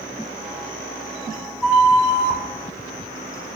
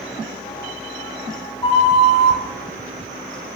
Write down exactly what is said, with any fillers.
(no speech)